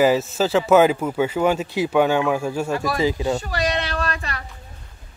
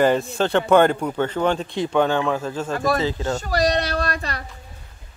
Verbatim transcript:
Guys, such a party pooper. She want to keep on her mouth. I just have to take it out. Show you that water.